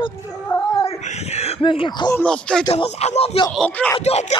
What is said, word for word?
Men ska komma och stöta oss alla, jag och